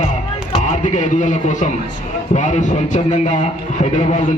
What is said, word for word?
ఆర్థిక ఎదుగుదల కోసం వారు స్వచ్ఛందంగా హైదరాబాద్